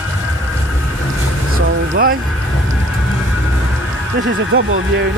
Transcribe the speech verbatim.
So vai. This is a double gear.